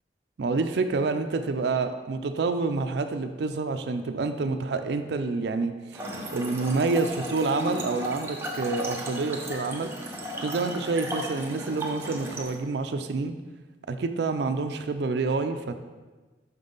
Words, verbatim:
ما هو دي الفكرة بقى، ان انت تبقى متطور مع الحاجات اللي بتظهر عشان تبقى انت متحقق، انت ال- يعني المميز في سوق العمل، او اللي عندك آه، افضلية في سوق العمل. عشان زي ما انت شايف مثلا الناس اللي هم مثلا متخرجين من عشر سنين، اكيد طبعا ما عندهمش خبرة بالاي اي،